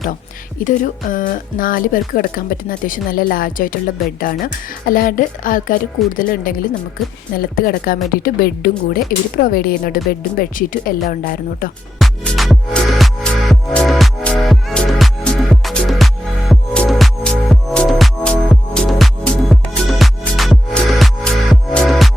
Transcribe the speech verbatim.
കേട്ടോ. ഇതൊരു നാല് പേർക്ക് കിടക്കാൻ പറ്റുന്ന അത്യാവശ്യം നല്ല ലാർജായിട്ടുള്ള ബെഡാണ്. അല്ലാണ്ട് ആൾക്കാർ കൂടുതലുണ്ടെങ്കിൽ നമുക്ക് നിലത്ത് കിടക്കാൻ വേണ്ടിയിട്ട് ബെഡും കൂടെ ഇവർ പ്രൊവൈഡ് ചെയ്യുന്നുണ്ട്. ബെഡും ബെഡ്ഷീറ്റും എല്ലാം ഉണ്ടായിരുന്നു കേട്ടോ.